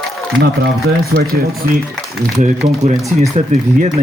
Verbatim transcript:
Naprawdę, słuchajcie, mocni w konkurencji. Niestety w jednej